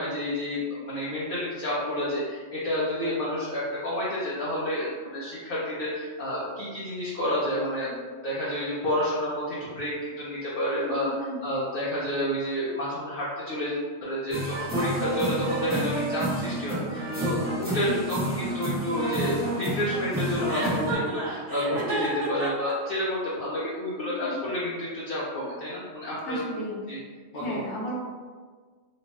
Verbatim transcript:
যে এই যে মানে মেন্টালিটি চাপগুলা যে এটা যদি মানুষ একটা কমাইতে চায় তাহলে মানে শিক্ষার্থীদের আ কি, কি জিনিস করা যায়? মানে দেখা যায় ওই যে পড়াশোনার মধ্যে একটু ব্রেক কিন্তু নিতে পারে বা হুম, হুম। আ দেখা যায় ওই যে মাঝে মধ্যে হাঁটতে চলে যেতে পারে যে যখন পরীক্ষার জন্য তখন দেখা যায় অনেক চাপ সৃষ্টি হয়। তো ওটা তখন কিন্তু একটু ওই যে রিফ্রেশমেন্ট এর জন্য মাঝে মধ্যে একটু আ ঘুরতে যেতে পারে বা যেটা করতে ভাল লাগে ওইগুলা কাজ করলে কিন্তু একটু চাপ কমে, তাই না? মানে আপনার আসলেই। জি, হ্যাঁ, মতামত কি? আমার